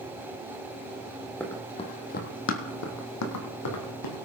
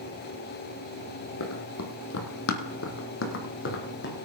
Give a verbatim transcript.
(no speech)